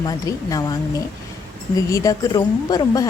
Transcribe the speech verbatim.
மாதிரி நான் வாங்கினேன். எங்கள் கீதாவுக்கு ரொம்ப ரொம்ப